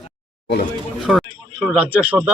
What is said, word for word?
রাজ্যের শ্রদ্ধা